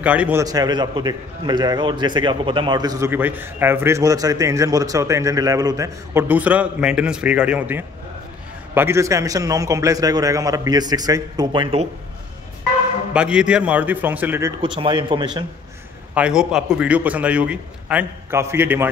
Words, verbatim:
गाड़ी बहुत अच्छा एवरेज आपको देख मिल जाएगा। और जैसे कि आपको पता है मारुति सुजुकी भाई एवरेज बहुत अच्छा देते हैं, इंजन बहुत अच्छा होता है, इंजन रिलायबल होते हैं, और दूसरा मेंटेनेंस फ्री गाड़ियाँ होती हैं। बाकी जो इसका एमिशन नॉर्म कॉम्प्लेक्स रहेगा रहेगा हमारा बी एस सिक्स का ही टू पॉइंट टू। बाकी ये थी यार मारुति फ्रॉन्क से रिलेटेड कुछ हमारी इन्फॉर्मेशन। आई होप आपको वीडियो पसंद आई होगी एंड काफ़ी ये डिमांड